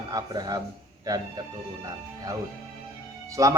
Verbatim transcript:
Abraham dan keturunan Daud. Selamat